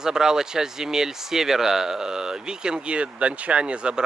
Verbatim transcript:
Забрала часть земель с севера, викинги, дончане забрали.